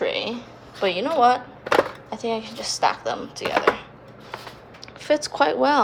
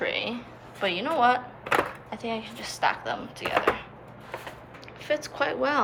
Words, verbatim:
tray. But you know what? I think I can just stack them together. Fits quite well.